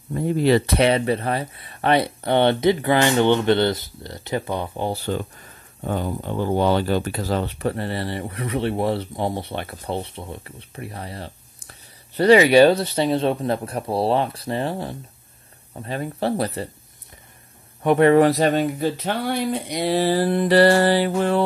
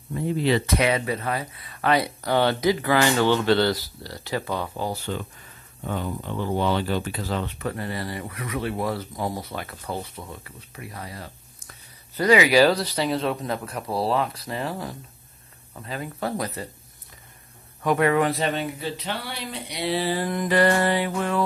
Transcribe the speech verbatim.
maybe a tad bit high. I uh, did grind a little bit of this uh, tip off also um, a little while ago because I was putting it in and it really was almost like a postal hook. It was pretty high up. So there you go. This thing has opened up a couple of locks now and I'm having fun with it. Hope everyone's having a good time, and I will